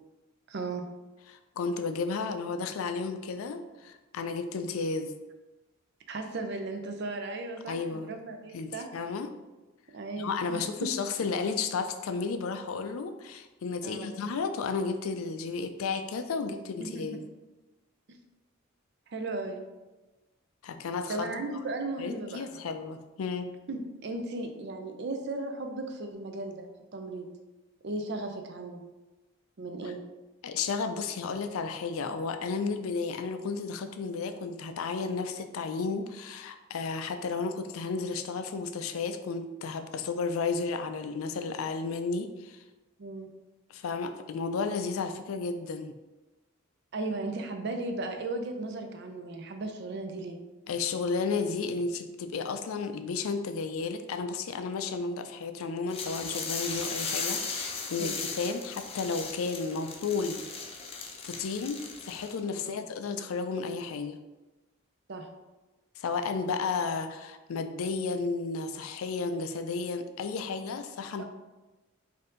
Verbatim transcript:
اه. كنت بجيبها اللي هو داخلة عليهم كده، انا جبت امتياز. حاسة بالانتصار، ايوه صح، ايوه، برافو عليك، انت صح. فاهمة. هو ايوه. انا بشوف الشخص اللي قال لي مش هتعرفي تكملي، بروح اقول له النتيجة اه. ظهرت وانا جبت الجي بي اي بتاعي كذا وجبت امتياز. حلو قوي. فكانت طب انا عندي خطوة سؤال مهم ريسكي بقى. بس حلوة. مم. انتي يعني ايه سر حبك في المجال ده، في التمريض؟ ايه شغفك عنه؟ من ايه؟ شغف، بصي هقول لك على حاجة. هو أنا من البداية، أنا لو كنت دخلت من البداية كنت هتعين نفس التعيين. آه، حتى لو أنا كنت هنزل أشتغل في مستشفيات كنت هبقى سوبرفايزر على الناس اللي أقل مني. مم. فالموضوع لذيذ على فكرة جدا. ايوه، انتي حابه ليه بقى؟ ايه وجهة نظرك عنه؟ يعني حابه الشغلانه دي ليه؟ الشغلانه دي ان انت بتبقي اصلا البيشنت جايلك. انا بصي انا ماشيه مبدأ في حياتي عموما، سواء شغلانه دي او اي حاجه، ان الانسان حتى لو كان مبطول في طين، صحته النفسيه تقدر تخرجه من اي حاجه. صح. سواء بقى ماديا، صحيا، جسديا، اي حاجه، صح.